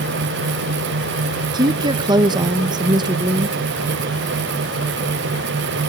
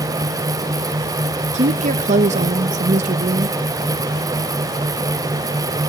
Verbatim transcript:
"Keep your clothes on," said Mister Blue.